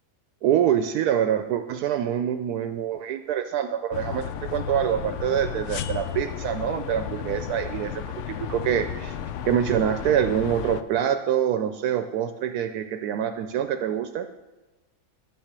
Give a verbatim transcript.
Uy, sí, la verdad, pues suena muy, muy, muy, muy interesante, pero déjame te cuento algo, aparte de, de- de- de la pizza, ¿no? De la hamburguesa y de ese plato típico que, que mencionaste, algún otro plato, o no sé, o postre que, que, que te llama la atención, que te guste.